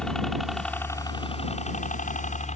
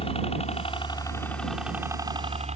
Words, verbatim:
(no speech)